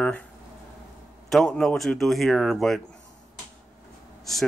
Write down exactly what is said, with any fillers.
Don't know what to do here, but